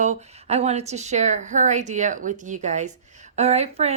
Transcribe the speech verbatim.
So I wanted to share her idea with you guys. All right, friends.